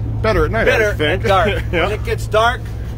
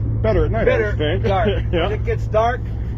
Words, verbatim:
Better at night, better I think. At dark. Yeah. When it gets dark,